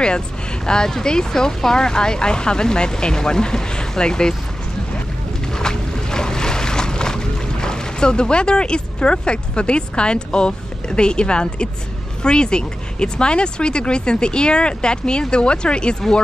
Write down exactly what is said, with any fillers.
Uh, today so far I, I haven't met anyone like this. So the weather is perfect for this kind of the event. It's freezing. It's minus three degrees in the air. That means the water is warm.